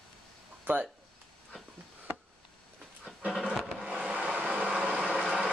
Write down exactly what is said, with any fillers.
But